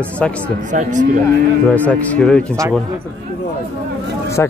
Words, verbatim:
sakkiz sakkiz kilo. sakkiz kilo ikkinchi bo'lim. sakkiz